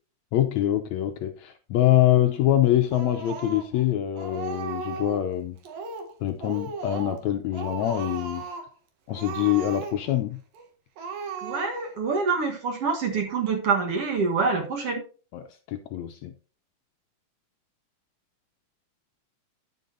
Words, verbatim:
Ok, ok, ok. Bah, tu vois, Mélissa, moi, je vais te laisser. Euh, je dois euh, répondre à un appel urgemment et on se dit à la prochaine. Ouais, ouais, non, mais franchement, c'était cool de te parler et ouais, à la prochaine. Ouais, c'était cool aussi.